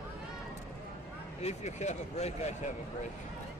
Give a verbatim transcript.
If you have a break, I have a break.